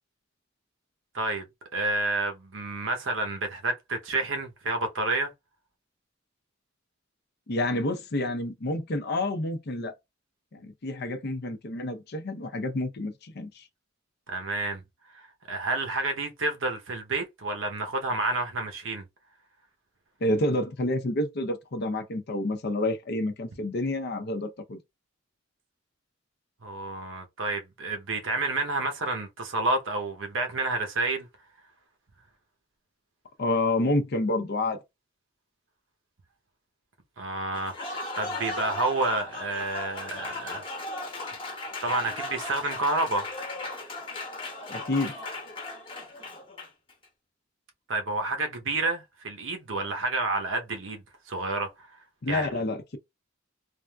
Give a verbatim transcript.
طيب آه مثلا بتحتاج تتشحن فيها بطارية؟ يعني بص، يعني ممكن اه وممكن لا. يعني في حاجات ممكن كان منها تتشحن وحاجات ممكن ما تتشحنش. تمام. آه، هل الحاجة دي تفضل في البيت ولا بناخدها معانا واحنا ماشيين؟ هي تقدر تخليها في البيت وتقدر تاخدها معاك انت، ومثلا رايح اي مكان في الدنيا تقدر تاخدها. أوه، طيب آه، بيتعمل منها مثلا اتصالات او بيتبعت منها رسائل؟ آه ممكن برضو عادي. آه طب بيبقى هو آه طبعا اكيد بيستخدم كهرباء. اكيد. طيب هو حاجة كبيرة في الايد ولا حاجة على قد الايد صغيرة لا يعني؟ لا لا،